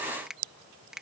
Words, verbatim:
(no speech)